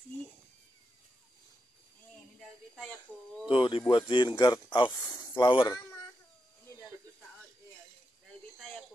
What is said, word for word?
Tuh dibuatin guard of flower.